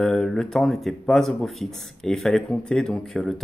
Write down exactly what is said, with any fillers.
Euh, le temps n'était pas au beau fixe et il fallait compter donc le temps